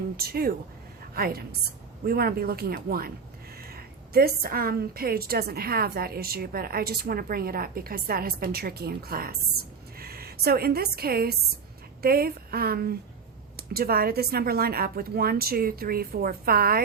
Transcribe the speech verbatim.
two items. We want to be looking at one. This um, page doesn't have that issue, but I just want to bring it up because that has been tricky in class. So in this case, they've um, divided this number line up with one, two, three, four, five.